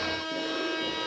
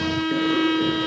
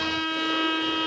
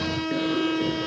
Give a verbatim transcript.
(no speech)